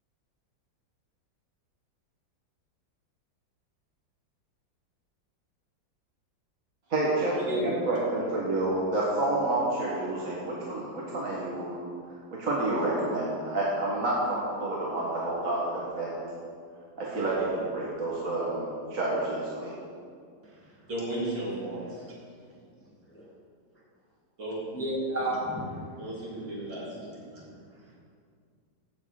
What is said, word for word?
Hey, Jeff, I got a question for you. The phone mounts you're using, which one? Which one are you? Which one do you recommend? I, I'm not comfortable with the ones that hook onto the vent. I feel like they could break those um, shutters easily. The windshield ones. Those, yeah, those seem to be the best.